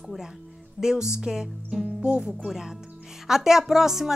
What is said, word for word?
curar. Deus quer um povo curado. Até a próxima.